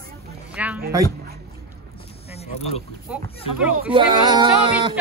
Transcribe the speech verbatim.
じゃん。はい。何ですか？お、サブロック。うわー。